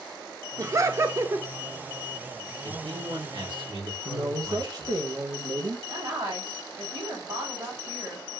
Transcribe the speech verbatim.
If anyone asks me the further No such question, thing, old lady. Not I. If you have bottled up here,